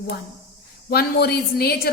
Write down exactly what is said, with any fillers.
one. One more is nature